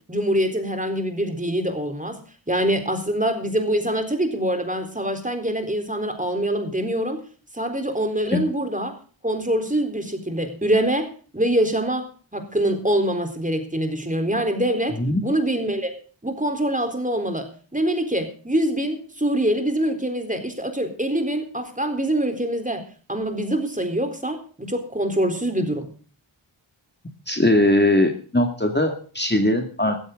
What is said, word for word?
Cumhuriyetin herhangi bir bir dini de olmaz. Yani aslında bizim bu insanlar tabii ki bu arada ben savaştan gelen insanları almayalım demiyorum. Sadece onların burada kontrolsüz bir şekilde üreme ve yaşama hakkının olmaması gerektiğini düşünüyorum. Yani devlet Hı. bunu bilmeli. Bu kontrol altında olmalı. Demeli ki yüz bin Suriyeli bizim ülkemizde, işte atıyorum elli bin Afgan bizim ülkemizde. Ama bizde bu sayı yoksa bu çok kontrolsüz bir durum. E, noktada bir şeylerin art